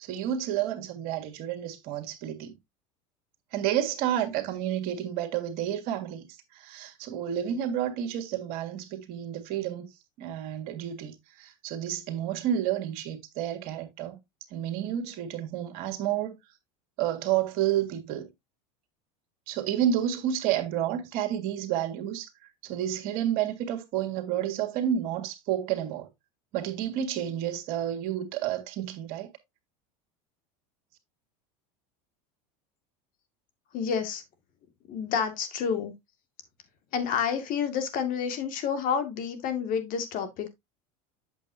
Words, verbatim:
So youths learn some gratitude and responsibility, and they just start uh, communicating better with their families. So living abroad teaches them balance between the freedom and duty. So this emotional learning shapes their character, and many youths return home as more uh, thoughtful people. So even those who stay abroad carry these values. So this hidden benefit of going abroad is often not spoken about, but it deeply changes the youth uh, thinking, right? Yes, that's true. And I feel this conversation show how deep and wide this topic